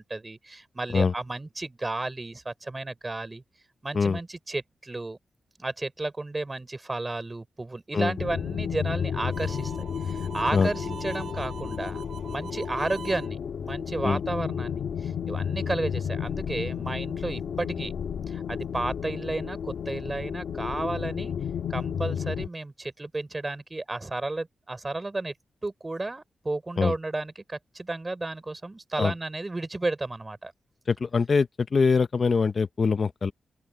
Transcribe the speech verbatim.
ఉంటది. మళ్ళీ అవును. ఆ మంచి గాలి, స్వచ్ఛమైన గాలి, మంచి హ్మ్. మంచి చెట్లు, ఆ చెట్లకుండే మంచి ఫలాలు, పువ్వులు హ్మ్. ఇలాంటివన్నీ జనాల్ని ఆకర్షిస్తాయి. అవును. ఆకర్షించడం కాకుండా మంచి ఆరోగ్యాన్ని, మంచి హ్మ్. వాతావరణాన్ని ఇవన్నీ కలుగజేస్తాయి. అందుకే మా ఇంట్లో ఇప్పటికి అది పాత ఇల్లైనా, కొత్త ఇల్లైనా కావాలని కంపల్సరీ మేము చెట్లు పెంచడానికి ఆ సరళ ఆ సరళతను ఎట్టు కూడా పోకుండా హ్మ్. ఉండడానికి ఖచ్చితంగా దానికోసం అవును. స్థలాన్ననేది విడిచిపెడతామనమాట. చెట్లు అంటే చెట్లు ఏ రకమైనవి అంటే పూల మొక్కలు?